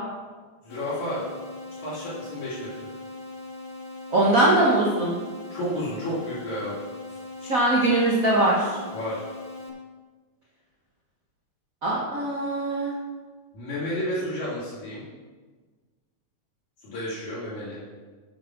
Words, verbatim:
Zürafa. Spas şarkısının beş metre. Ondan da mı uzun? Çok uzun, çok büyük bir hayvan. Şu an günümüzde var. Var. Aa. Memeli ve su canlısı diyeyim. Suda yaşıyor, memeli.